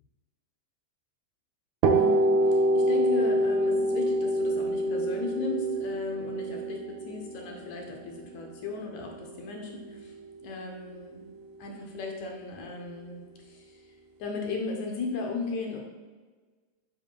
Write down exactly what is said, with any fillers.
Ich denke, ähm, es ist wichtig, dass du das auch nicht persönlich nimmst, ähm, und nicht auf dich beziehst, sondern vielleicht auf die Situation oder auch, dass die Menschen ähm, einfach vielleicht dann ähm, damit eben sensibler umgehen